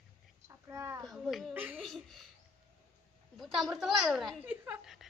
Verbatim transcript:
Sabrang. Bocah bertelai lho, Rek.